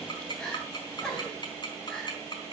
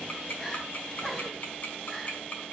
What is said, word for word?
(no speech)